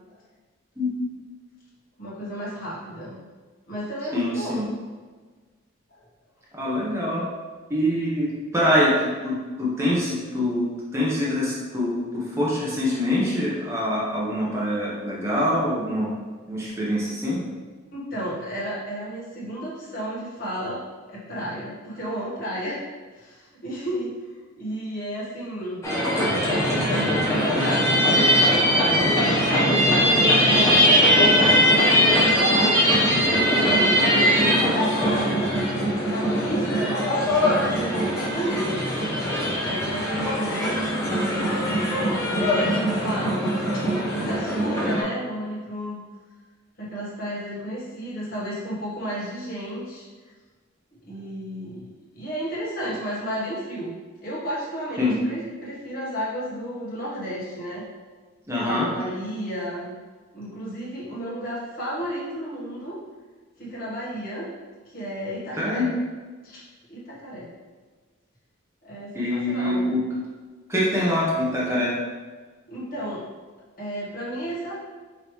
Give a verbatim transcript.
Uma coisa mais rápida, mas também é muito Sim, bom. sim. Ah, legal. E praia, tu, tu, tu tens, tu, tu tens ido, rec- tu, tu foste recentemente a alguma praia legal, alguma, alguma experiência assim? Então, era era a minha segunda opção de fala, é praia, porque eu amo praia. E e é assim, na chuva, né, vamos ali para um pra aquelas praias ali conhecidas, talvez com um pouco mais de gente, e e é interessante, mas lá é bem frio. Eu particularmente Sim. pre prefiro as águas do do Nordeste, né, sei lá, Aham. Bahia, inclusive o meu lugar favorito no mundo fica na Bahia, que é Itacaré. Sério? Itacaré. É E sensacional. o, o que que tem lá em Itacaré? Então, eh, pra mim essa